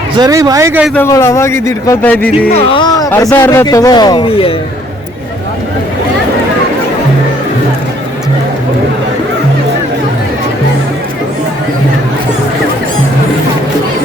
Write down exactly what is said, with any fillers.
ಸರಿ ಬಾಯಿಕಾಯಿ ತಗೊಳ್ಳು, ಅವಾಗಿದ್ದು ಇಟ್ಕೊಳ್ತಾ ಇದ್ದೀನಿ. ಅರ್ಧ ಅರ್ಧ ತಗೋ.